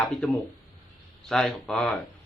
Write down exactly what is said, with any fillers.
ปิดจมูกใช่ของก้อย